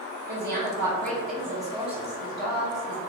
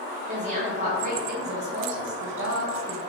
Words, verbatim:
And Ziana taught great things of his horses, his dogs, his